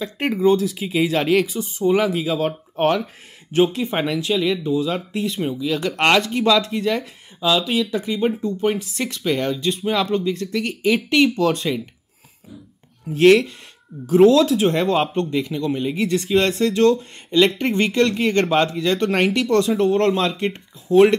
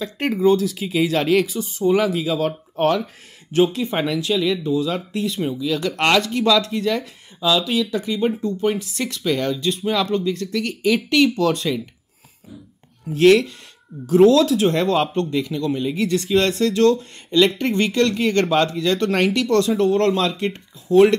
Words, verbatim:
Expected growth इसकी कही जा रही है एक सौ सोलह गीगावाट और जो कि फाइनेंशियल ईयर दो हज़ार तीस में होगी। अगर आज की बात की जाए तो ये तकरीबन टू पॉइंट सिक्स पे है, जिसमें आप लोग देख सकते हैं कि अस्सी परसेंट ये ग्रोथ जो है वो आप लोग देखने को मिलेगी, जिसकी वजह से जो इलेक्ट्रिक व्हीकल की अगर बात की जाए तो नब्बे परसेंट ओवरऑल मार्केट होल्ड